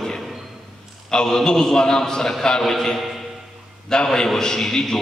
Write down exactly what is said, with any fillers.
او د دغو ځوانانو سره کار وکړي دا به یوه شعري